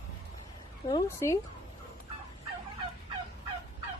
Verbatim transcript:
Oh, see?